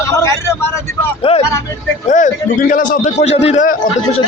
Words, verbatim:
looking glass অর্ধেক পয়সা দিয়ে দে, অর্ধেক পয়সা